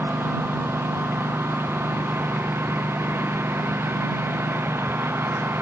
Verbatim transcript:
(no speech)